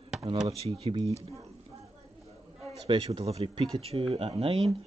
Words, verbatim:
Another cheeky wee special delivery Pikachu at nine.